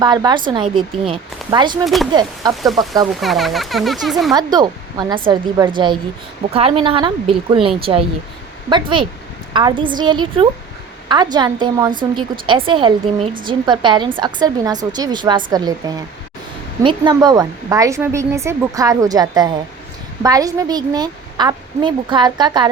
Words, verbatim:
बार बार सुनाई देती हैं। बारिश में भीग गए, अब तो पक्का बुखार आएगा। ठंडी चीज़ें मत दो वरना सर्दी बढ़ जाएगी। बुखार में नहाना बिल्कुल नहीं चाहिए। But wait, are this really true? आज जानते हैं मॉनसून की कुछ ऐसे हेल्दी मिथ्स जिन पर पेरेंट्स अक्सर बिना सोचे विश्वास कर लेते हैं। मिथ नंबर वन, बारिश में भीगने से बुखार हो जाता है। बारिश में भीगने आप में बुखार का कारण